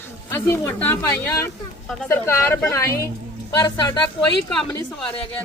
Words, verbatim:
ਅਸੀਂ ਵੋਟਾਂ ਪਾਈਆਂ, ਸਰਕਾਰ ਬਣਾਈ, ਪਰ ਸਾਡਾ ਕੋਈ ਕੰਮ ਨਹੀਂ ਸਵਾਰਿਆ ਗਿਆ।